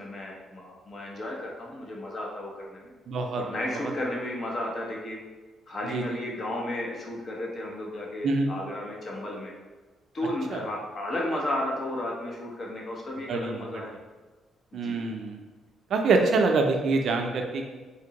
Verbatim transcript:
मैं म मैं एन्जॉय करता हूँ, मुझे मज़ा आता है वो करने में और बहुत, नाइट शूट बहुत करने में भी मज़ा आता है। देखिए, हाल ही जी, में अभी जी। एक गाँव में शूट कर रहे थे हम लोग जाके हुँ, हुँ। आगरा में, चंबल में। तो अच्छा। रा अलग मज़ा आ रहा था वो रात में शूट करने का, उसका भी एक अलग बढ़िया, मज़ा है। बढ़िया। जी। हुँ। काफ़ी अच्छा लगा देखिए ये जान कर के